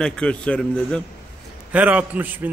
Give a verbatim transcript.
Gösterim dedim. Her altmış bin